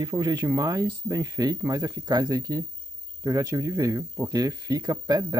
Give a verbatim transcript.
E foi o jeitinho mais bem feito, mais eficaz aí que, que eu já tive de ver, viu? Porque fica pedrado.